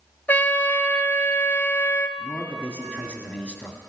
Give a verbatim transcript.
North of eighteen countries and East